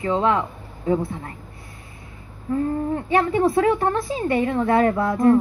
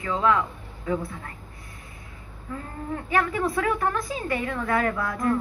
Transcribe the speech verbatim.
響は及ぼさない。うーん、いやでもそれを楽しんでいるのであれば全